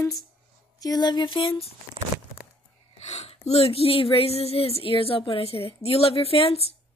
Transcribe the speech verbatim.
Do you love your fans? Look, he raises his ears up when I say that. Do you love your fans?